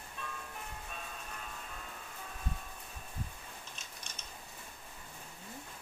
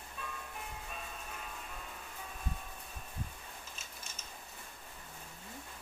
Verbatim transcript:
(no speech)